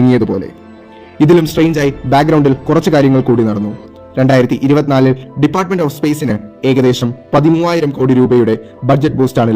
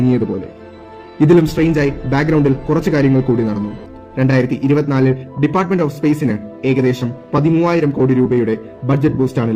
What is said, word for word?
നീങ്ങിയതുപോലെ. ഇതിലും സ്ട്രെയിഞ്ചായി ബാക്ക്ഗ്രൗണ്ടിൽ കുറച്ചു കാര്യങ്ങൾ കൂടി നടന്നു. രണ്ടായിരത്തി ഇരുപത്തിനാലിൽ ഡിപ്പാർട്ട്മെന്റ് ഓഫ് സ്പേസിന് ഏകദേശം പതിമൂവായിരം കോടി രൂപയുടെ ബഡ്ജറ്റ് ബൂസ്റ്റാണ്